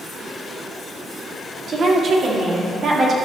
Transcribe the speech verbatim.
She has a trick in here. That much